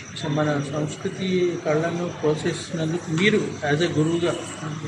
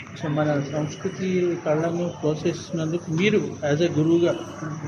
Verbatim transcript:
మన సంస్కృతి కళలను ప్రోత్సహిస్తున్నందుకు మీరు యాజ్ ఏ గురువుగా